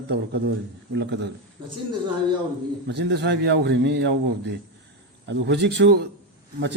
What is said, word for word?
ꯇꯧꯔꯛꯀꯗꯣꯔꯤ ꯎꯠꯂꯛꯀꯗꯣꯔꯤ ꯃꯆꯤꯟꯗꯁꯨ ꯍꯥꯏꯕ ꯌꯥꯎꯔꯤ ꯃꯆꯤꯟꯗꯁꯨ ꯍꯥꯏꯕ ꯌꯥꯎꯈ꯭ꯔꯤꯃꯤ ꯌꯥꯎꯕꯕꯨꯗꯤ ꯑꯗꯨ ꯍꯧꯖꯤꯛꯁꯨ